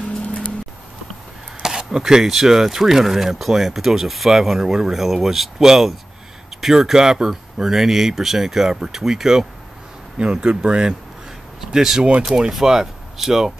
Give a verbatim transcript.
Okay, it's a three hundred amp clamp, but those are five hundred, whatever the hell it was. Well, it's pure copper, or ninety-eight percent copper. Tweco, you know, good brand. This is a one twenty-five. So